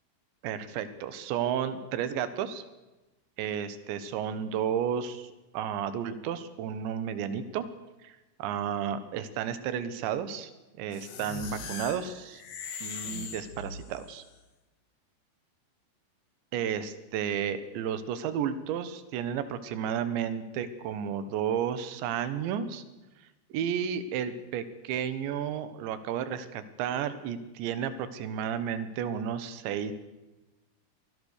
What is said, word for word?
Perfecto. Son tres gatos. Este, son dos ah, adultos, uno medianito. Ah, están esterilizados, eh, están vacunados y desparasitados. Este, los dos adultos tienen aproximadamente como dos años y el pequeño lo acabo de rescatar y tiene aproximadamente unos seis